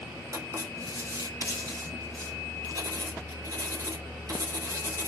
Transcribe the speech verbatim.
(no speech)